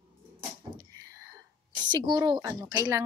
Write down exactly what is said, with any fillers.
Siguro ano, kailangan